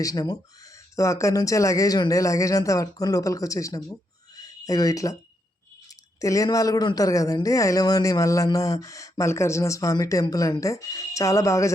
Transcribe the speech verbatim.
చేసినాము. సో అక్కడ నుంచే లగేజ్ ఉండే లగేజ్ అంతా పట్టుకొని లోపలికి వచ్చేసినాము. అయ్యో ఇట్లా తెలియని వాళ్ళు కూడా ఉంటారు కదండి. ఐలవాణి మల్లన్న మల్లికార్జున స్వామి టెంపుల్ అంటే చాలా బాగా